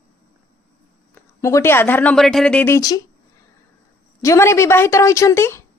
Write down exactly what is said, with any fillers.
मु गोटे आधार नंबर एठारे दे देइछि जो माने विवाहित रहिछंती